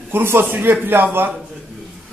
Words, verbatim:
Kuru fasulye pilav var.